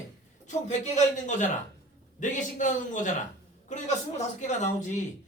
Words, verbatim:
총 백 개가 있는 거잖아. 네 개씩 나누는 거잖아. 그러니까 스물다섯 개가 나오지.